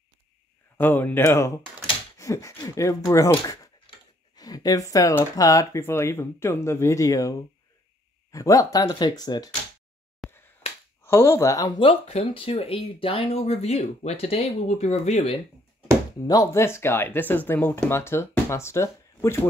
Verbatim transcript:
Oh no. It broke. It fell apart before I even done the video. Well, time to fix it. Hello there, and welcome to a Dino review, where today we will be reviewing not this guy. This is the Multimaster Master, which will